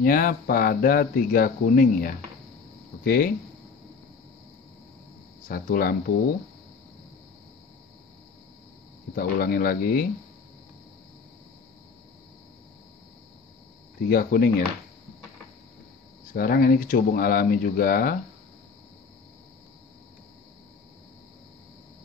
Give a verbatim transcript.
nya pada tiga kuning ya. Oke. Satu lampu. Kita ulangi lagi. Tiga kuning ya. Sekarang ini kecubung alami juga.